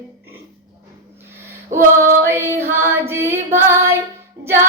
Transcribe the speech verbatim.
ওই হাজি ভাই